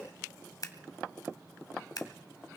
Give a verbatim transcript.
(no speech)